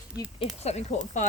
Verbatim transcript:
you, if something caught on fire